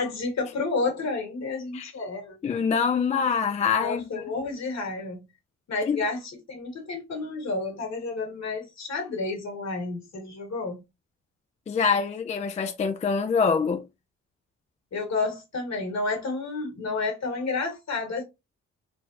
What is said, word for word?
A dica para o outro ainda e a gente erra. Não, uma raiva. Nossa, eu morro de raiva. Mas Gartic tem muito tempo que eu não jogo. Eu tava jogando mais xadrez online. Você já jogou? Já joguei, mas faz tempo que eu não jogo. Eu gosto também. Não é tão, não é tão engraçado